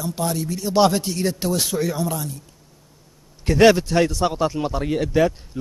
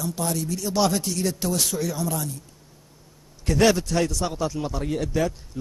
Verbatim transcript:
الأمطار بالإضافة إلى التوسع العمراني. كثافة هذه التساقطات المطرية أدت